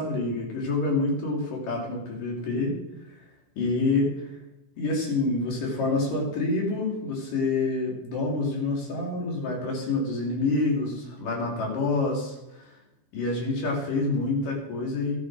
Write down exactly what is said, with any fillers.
liga, que o jogo é muito focado no P V P e, e assim, você forma a sua tribo, você doma os dinossauros, vai pra cima dos inimigos, vai matar boss, e a gente já fez muita coisa e